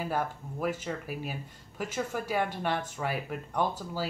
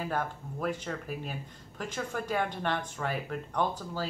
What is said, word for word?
stand up, voice your opinion, put your foot down to not strike, but ultimately